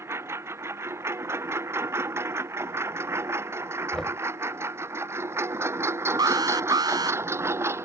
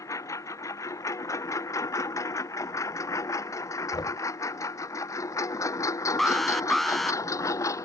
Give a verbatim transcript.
(no speech)